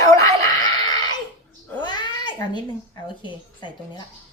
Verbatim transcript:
เอาลายลายว้ายเอานิดนึงเอาโอเคใส่ตรงนี้ละ